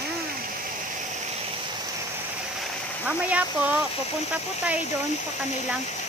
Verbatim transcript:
Mamaya po, pupunta po tayo doon sa kanilang